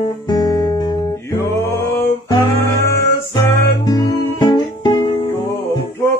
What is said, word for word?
Your eyes and